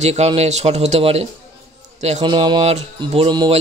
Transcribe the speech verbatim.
যে কারণে শর্ট হতে পারে। তো এখনও আমার বড় মোবাইল